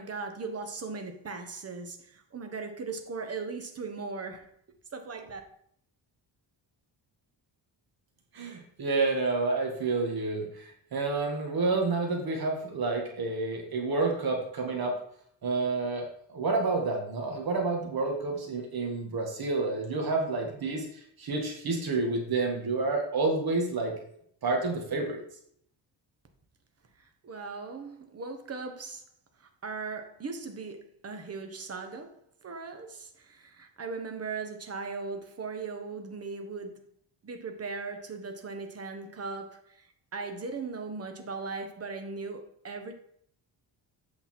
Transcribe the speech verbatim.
God, you lost so many passes. Oh my God, I could have scored at least three more. Stuff like that. Yeah, no, I feel you. And well, now that we have like a, a World Cup coming up, uh, what about that? No, what about World Cups in, in Brazil? Uh, you have like this huge history with them. You are always like part of the favorites. Well, World Cups are used to be a huge saga for us. I remember as a child, four-year-old me would be prepared to the twenty ten Cup. I didn't know much about life, but I knew every